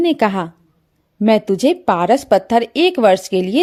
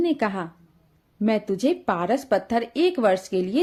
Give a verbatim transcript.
ने कहा, मैं तुझे पारस पत्थर एक वर्ष के लिए